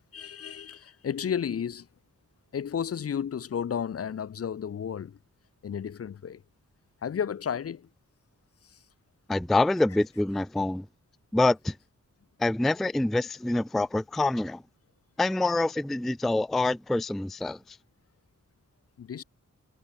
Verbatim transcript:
It really is. It forces you to slow down and observe the world in a different way. Have you ever tried it? I dabbled a bit with my phone, but I've never invested in a proper camera. I'm more of a digital art person myself.